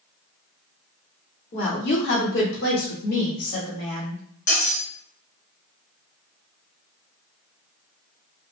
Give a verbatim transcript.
"Well, you'll have a good place with me," said the man.